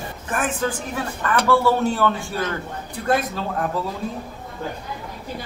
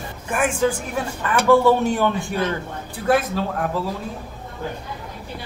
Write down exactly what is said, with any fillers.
Guys, there's even abalone on here. Do you guys know abalone?